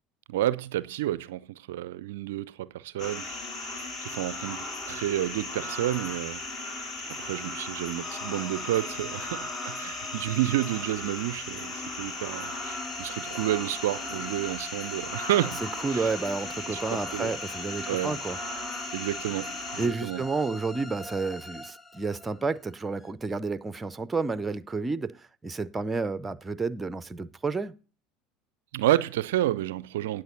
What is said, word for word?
Ouais, petit à petit, ouais, tu rencontres, heu, une-deux-trois personnes, qui font rencontrer, heu, d'autres personnes et heu, après je me suis j'avais ma petite bande de potes, du milieu de jazz manouche et c'était hyper, heu on se retrouvait le soir pour jouer ensemble, C'est cool, ouais, bah, entre copains super cool, après, bah, ça devient des ouais. copains, quoi. Exactement, Et exactement. justement, aujourd'hui, bah, ça c'est c il y a cet impact, tu as toujours la con tu as gardé la confiance en toi malgré le covid et ça te permet, heu, bah, peut-être de lancer d'autres projets? Ouais, tout à fait, ouais, bah, j'ai un projet en